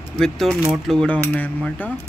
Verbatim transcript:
With నోట్లు కూడా ఉన్నాయన్నమాట.